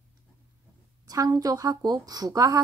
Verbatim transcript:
창조하고 부가하기